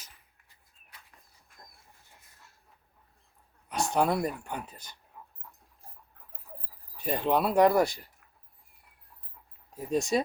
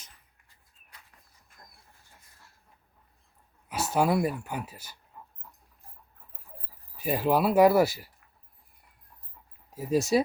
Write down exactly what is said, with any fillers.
Aslanım benim panter. Pehlivanın kardeşi. Dedesi